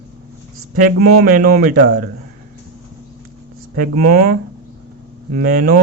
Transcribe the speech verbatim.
स्फेग्मोमेनोमीटर, स्फेग्मोमेनो